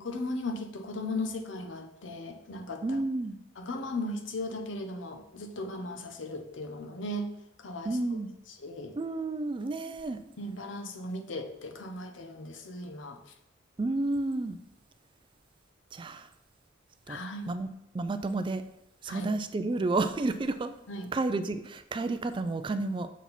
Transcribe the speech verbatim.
子供にはきっと子供の世界があって、なんかた、うん、我慢も必要だけれども、ずっと我慢させるっていうのもね、かわいそうでうん、すし、うん、ねね、バランスを見てって考えてるんです、今。え、うん。じゃあ、ちょっとはい。ママ、ママ友で相はい。談してルールをいろいろはい。変えるじ、変えり方もお金も